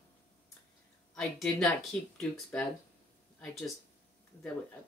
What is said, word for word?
I did not keep Duke's bed. I just, that